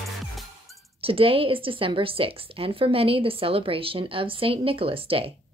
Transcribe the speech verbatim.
Today is December sixth, and for many the celebration of Saint Nicholas Day.